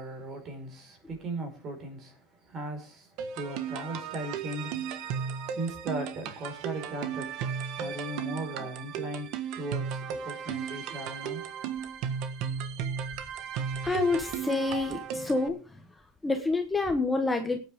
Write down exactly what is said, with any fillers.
Routines. Speaking of routines, has your travel style changed since that Costa Rica trip? Are you more uh, inclined towards eco-friendly travel now? I would say so. Definitely, I'm more likely